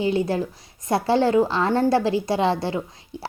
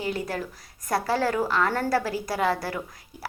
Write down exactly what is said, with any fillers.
ಹೇಳಿದಳು. ಸಕಲರು ಆನಂದಭರಿತರಾದರು.